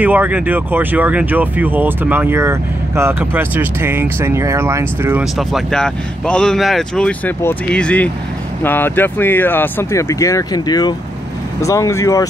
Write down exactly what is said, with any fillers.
You are going to do, of course, you are going to drill a few holes to mount your uh, compressors, tanks, and your air lines through and stuff like that. But other than that, it's really simple. It's easy. Uh, definitely uh, something a beginner can do. As long as you are